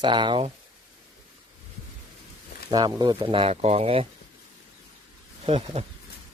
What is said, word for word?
สาวน้ำรูดตะนากองไง